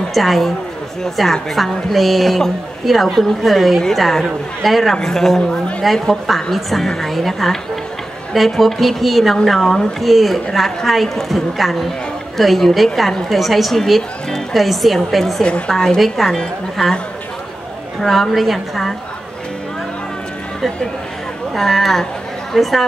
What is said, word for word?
ใจจากฟังเพลงที่เราคุ้นเคยจากได้รำวงได้พบปะมิตรสหายนะคะได้พบพี่ๆน้องๆที่รักใคร่คิดถึงกันเคยอยู่ด้วยกันเคยใช้ชีวิตเคยเสี่ยงเป็นเสี่ยงตายด้วยกันนะคะพร้อมหรือยังคะค่ะไม่ทราบ